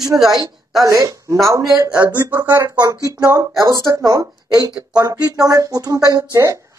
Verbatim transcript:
যাই তাহলে নাউনের দুই প্রকার, কনক্রিট নাউন, অ্যাবস্ট্রাক্ট নাউন। এই কনক্রিট নাউনের প্রথমটাই হচ্ছে